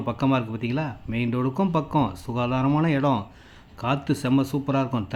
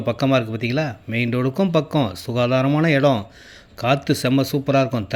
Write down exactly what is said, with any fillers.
பக்கமாக இருக்குது பார்த்தீங்களா, மெயின் ரோடுக்கும் பக்கம், சுகாதாரமான இடம், காற்று செம்ம சூப்பராக இருக்கும்.